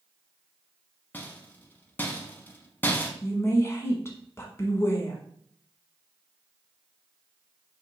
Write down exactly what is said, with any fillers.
You may hate, but beware.